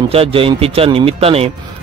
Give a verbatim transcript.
त्यांच्या जयंतीच्या निमित्ताने